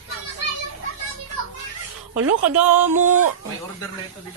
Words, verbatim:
Alo, kadamo. May order na ito dito.